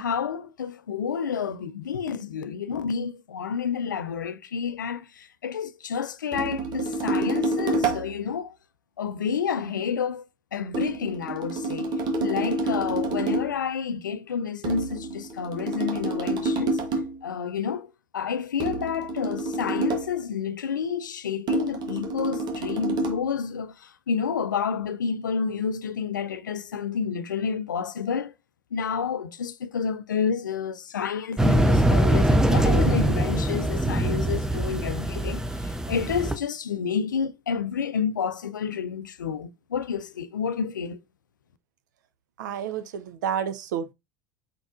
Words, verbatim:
how the whole uh, baby is, you know, being formed in the laboratory, and it is just like the science is, uh, you know, a way ahead of everything, I would say. Like uh, whenever I get to listen such discoveries and innovations, uh, you know, I feel that uh, science is literally shaping the people's dream. Those, uh, you know, about the people who used to think that it is something literally impossible. Now, just because of this uh, science and discoveries, whatever the inventions the science is doing everything, it is just making every impossible dream true. What you see, what you feel? I would say that that is so